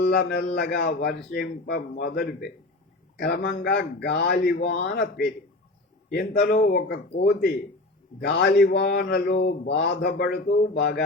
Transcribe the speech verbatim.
మెల్లమెల్లగా వర్షింప మొదలుపెట్టి క్రమంగా గాలివాన పెరి. ఇంతలో ఒక కోతి గాలివానలో బాధపడుతూ బాగా